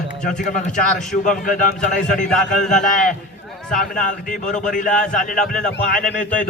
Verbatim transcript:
Jersey क्रमांक चार शुभम कदम चढाईसाठी दाखल झालाय. सामना अगदी बरोबरीला झालेला आपल्याला पाहायला मिळतोय.